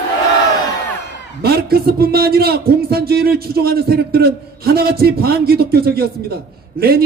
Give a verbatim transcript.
마르크스뿐만 아니라 공산주의를 추종하는 세력들은 하나같이 반기독교적이었습니다. 레닌